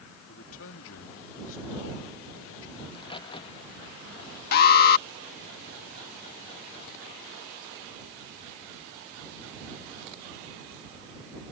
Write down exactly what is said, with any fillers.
The return journey is one of joy.